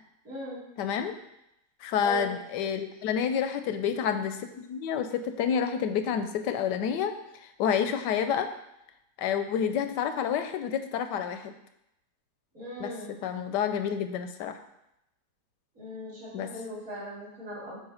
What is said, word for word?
إمم. تمام؟ أيوه. فالأولانية دي راحت البيت عند الست التانية، والست التانية راحت البيت عند الست الأولانية، وهيعيشوا حياة بقى. آه، وهي دي هتتعرف على واحد ودي هتتعرف على واحد. بس إمم. فموضوع جميل جدا الصراحة. إمم، شكله بس حلو فعلًا، ممكن أبقى